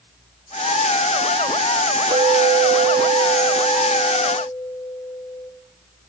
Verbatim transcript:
(no speech)